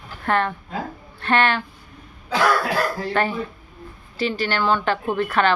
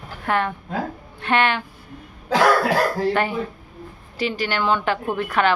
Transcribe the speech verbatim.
হ্যাঁ হ্যাঁ তাই টিনটিনের মনটা খুবই খারাপ।